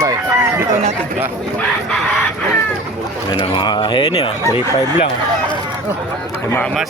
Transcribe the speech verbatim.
Dito natin. Ah. Yan ang mga hene, oh. three five lang. May mamas.